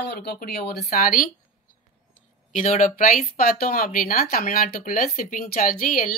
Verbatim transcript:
இருக்கக்கூடிய ஒரு சாரி. இதோட பிரைஸ் பார்த்தோம் அப்படின்னா தமிழ்நாட்டுக்குள்ள ஷிப்பிங் சார்ஜ் எல்லா